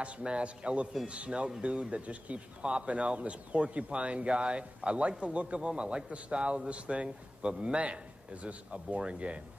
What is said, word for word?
gas mask, elephant snout dude that just keeps popping out, and this porcupine guy. I like the look of him. I like the style of this thing. But man, is this a boring game.